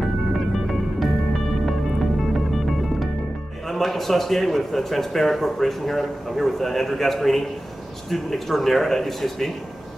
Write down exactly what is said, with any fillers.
I'm Michael Saucier with uh, Transparent Corporation here. I'm, I'm here with uh, Andrew Gasparini, student extraordinaire at U C S B.